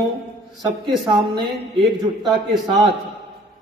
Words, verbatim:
सबके सामने एकजुटता के साथ